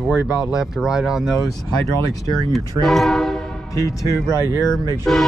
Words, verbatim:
Worry about left or right on those. Hydraulic steering, your trim P tube right here. Make sure